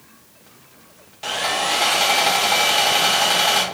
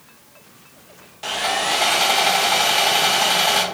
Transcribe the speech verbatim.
(no speech)